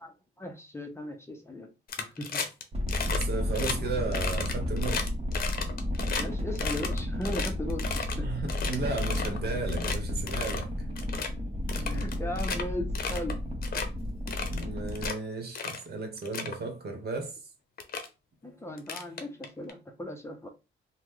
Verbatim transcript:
عشرين عشرين ثانية بس خلاص كده أخدت المرة. ماشي اسأل يا باشا أنا أخدت الوقت. لا مش هديها لك أنا مش هسيبها لك يا عم اسأل. ماشي أسألك سؤال بفكر بس. أنت ما عندكش أسئلة، أنت كل أسئلة خلاص.